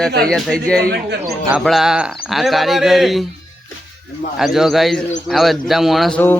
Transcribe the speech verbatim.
તૈયાર થઈ જાય આપણા આ કારીગરી આ જો ગાઈસ આ બધા માણસો